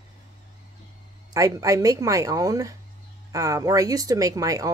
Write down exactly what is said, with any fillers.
I, I make my own, um, or I used to make my own